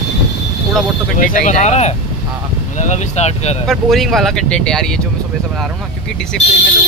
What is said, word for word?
थोड़ा बहुत तो कंटेंट आ रहा है। हाँ, मुझे लगा भी स्टार्ट कर रहा है, पर बोरिंग वाला कंटेंट है यार ये जो मैं सुबह से बना रहा हूँ ना, क्योंकि डिसिप्लिन में तो